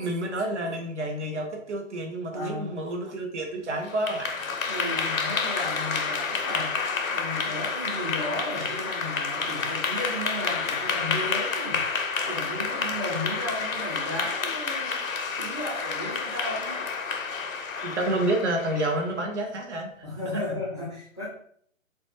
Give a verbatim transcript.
Mình mới nói là đừng dạy người giàu cách tiêu tiền, nhưng mà tôi thấy em u nó tiêu tiền tôi chán quá. Thì mình nói cho là mình mình có cái gì đó ở cái phần mình tự nhiên hay là cái nhớ của những người lý do này giá ý là ở những cái thì tao không biết là thằng giàu nó bán giá khác hả?